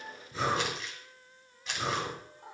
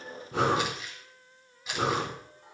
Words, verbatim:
(no speech)